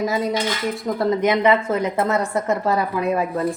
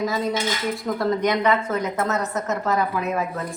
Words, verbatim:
નાની નાની ટિપ્સનું તમે ધ્યાન રાખશો એટલે તમારા શક્કરપારા પણ એવા જ બનશે.